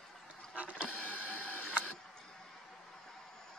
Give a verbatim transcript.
(no speech)